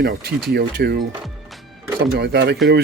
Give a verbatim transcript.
you know, T T O two, something like that. I could always